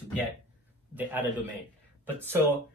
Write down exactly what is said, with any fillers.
to get the other domain. But so